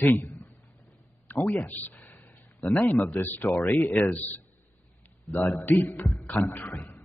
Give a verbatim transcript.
team. Oh, yes. The name of this story is The Deep Country.